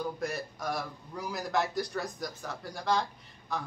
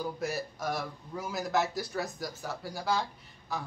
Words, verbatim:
little bit of room in the back. This dress zips up in the back. Um,